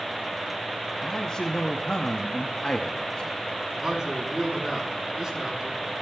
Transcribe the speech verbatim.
How does he know time in items? Archer, wheel him out. Dismounted.